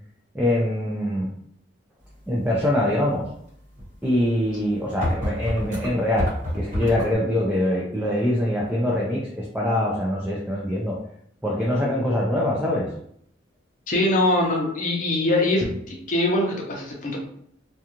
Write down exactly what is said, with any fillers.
en, en persona, digamos, y, o sea, en, en, en real, que es que yo ya creo, tío, que lo de Disney haciendo remix es para, o sea, no sé, es que no entiendo, ¿por qué no sacan cosas nuevas, sabes? Sí, no, no, y, y, y es que, que bueno que tocas ese punto.